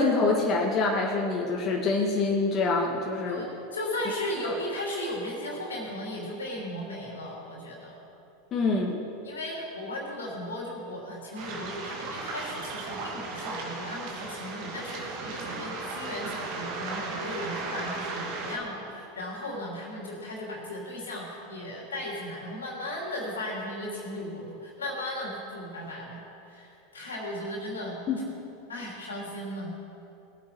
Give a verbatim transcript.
镜头前这样，还是你就是真心这样，就是。就算是有一开始有这些，后面可能也就被磨没了，我觉得。嗯。因为我关注的很多就我的情侣博主，他们一开始其实并不是他们是情侣，但是可能资源小，可能很多人突然就是怎么样，然后呢，他们就他就把自己的对象也带进来，然后慢慢的就发展成一个情侣博主，慢慢的就拜拜了。太，我觉得真的，唉，伤心了。